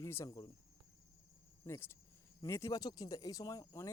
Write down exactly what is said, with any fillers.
Revision করুন। Next, নেতিবাচক চিন্তা। এই সময় অনেক